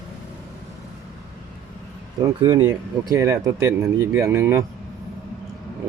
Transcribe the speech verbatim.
ตอนคืนนี่โอเคแล้วตัวเต้นนั่นอีกเรื่องนึงเนาะ